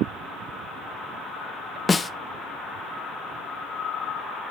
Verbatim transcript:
(no speech)